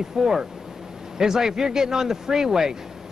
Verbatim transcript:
Before. It's like if you're getting on the freeway